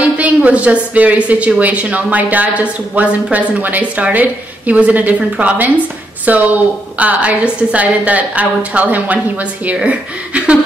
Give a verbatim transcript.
Everything was just very situational. My dad just wasn't present when I started. He was in a different province. So uh, I just decided that I would tell him when he was here.